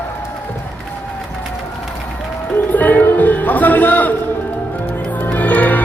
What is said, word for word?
감사합니다.